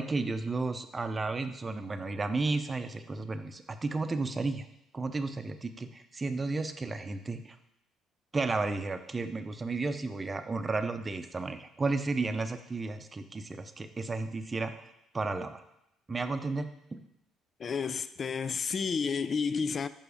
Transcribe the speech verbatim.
que ellos los alaben son, bueno, ir a misa y hacer cosas buenas. ¿A ti cómo te gustaría? ¿Cómo te gustaría a ti que, siendo Dios, que la gente te alabara y dijera que me gusta mi Dios y voy a honrarlo de esta manera? ¿Cuáles serían las actividades que quisieras que esa gente hiciera para alabar? ¿Me hago entender? Este, sí, y quizá